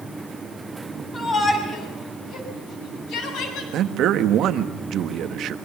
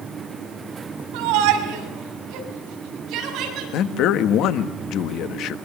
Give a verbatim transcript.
Who are you? Get away from me! That very one, Julietta Sure.